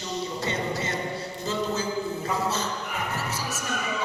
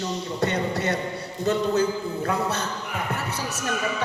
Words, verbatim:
nông kiểu theo theo đơn đuôi rong bạc và phát sinh sinh